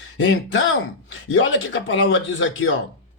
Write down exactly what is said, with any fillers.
Então, e olha o que a palavra diz aqui, ó.